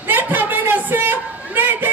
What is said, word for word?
Ne tabelası ne de